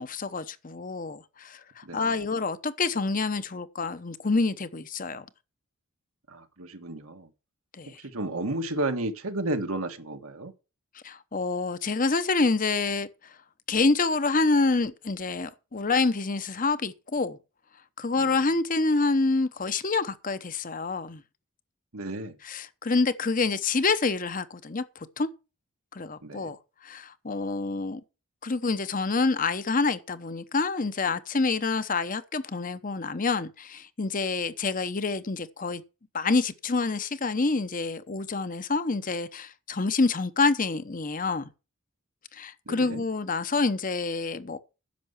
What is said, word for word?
없어 가지고 아 네네. 이걸 어떻게 정리하면 좋을까 좀 고민이 되고 있어요. 아 그러시군요. 네. 혹시 좀 업무 시간이 최근에 늘어나신 건가요? 어 제가 사실은 인제 개인적으로 하는 인제 온라인 비즈니스 사업이 있고 그거를 네. 한 지는 한 거의 십 년 가까이 됐어요. 네. 그런데 그게 인제 집에서 일을 하거든요 보통. 그래 네. 갖고 어 그리고 인제 저는 아이가 하나 있다 보니까 인제 아침에 일어나서 아이 학교 보내고 나면 인제 제가 일에 인제 거의 많이 집중하는 시간이 인제 오전에서 인제 점심 전까지 이에요. 네. 그리고 나서 인제 뭐